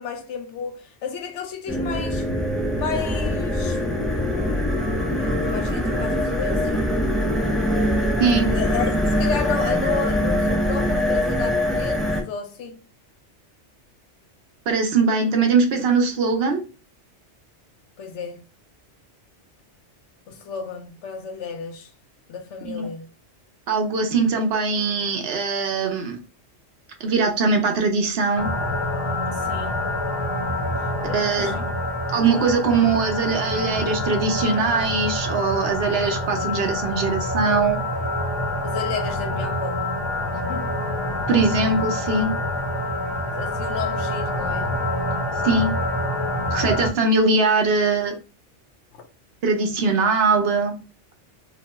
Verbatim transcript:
mais tempo, assim daqueles sítios mais, mais, mais gente, mais silêncio. Sim. Se calhar não, não, não, não, ou assim. Parece-me bem. Também temos que pensar no slogan. Pois é. O slogan para as alheiras da família. Algo assim também uh, virado também para a tradição. Sim. Uh, alguma coisa como as alheiras tradicionais ou as alheiras que passam de geração em geração. As alheiras da minha avó. Por exemplo, sim. Assim o nome giro, não é? Sim. Receita familiar uh, tradicional.